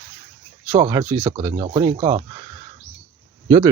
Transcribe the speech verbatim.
수확할 수 있었거든요. 그러니까 여덟